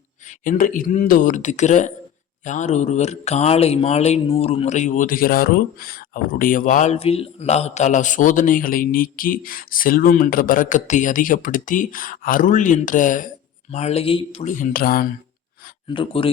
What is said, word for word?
என்று இந்த ஒரு திக்ர யார் ஒருவர் காலை மாலை நூறு முறை ஓதுகிறாரோ அவருடைய வாழ்வில் அல்லாஹ் தஆலா சோதனைகளை நீக்கி செல்வம் என்ற பரக்கத்தை அதிகப்படுத்தி அருள் என்ற மழையை பொழிகின்றான் என்று கூறி